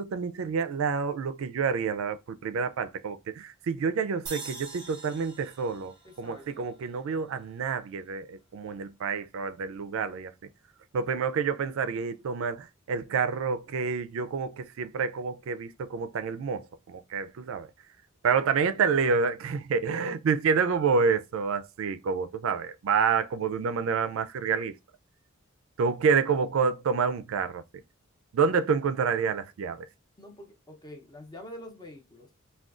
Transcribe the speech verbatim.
también sería la- lo que yo haría la, por primera parte, como que si yo ya yo sé que yo estoy totalmente solo, como así, como que no veo a nadie de- como en el país o del lugar y así. Lo primero que yo pensaría es tomar el carro que yo como que siempre como que he visto como tan hermoso, como que tú sabes. Pero también está el lío de que diciendo como eso, así, como tú sabes, va como de una manera más realista. Tú quieres como co- tomar un carro así. ¿Dónde tú encontrarías las llaves? No, porque, ok, las llaves de los vehículos.